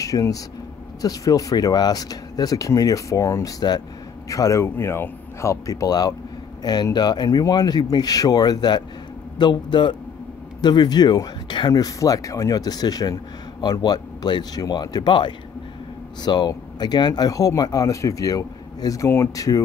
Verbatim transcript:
questions, just feel free to ask. There's a community of forums that try to, you know, help people out, and uh, and we wanted to make sure that the the the review can reflect on your decision on what blades you want to buy. So again, I hope my honest review is going to